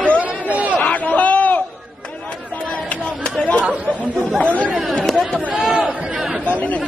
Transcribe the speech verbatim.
आठ